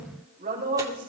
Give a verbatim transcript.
run on